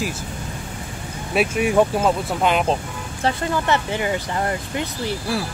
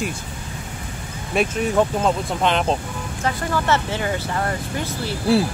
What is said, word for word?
Cheese. Make sure you hook them up with some pineapple. It's actually not that bitter or sour. It's pretty sweet. Mm.